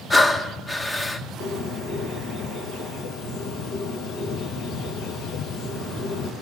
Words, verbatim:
(no speech)